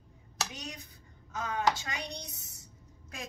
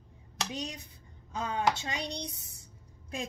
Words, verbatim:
beef uh, Chinese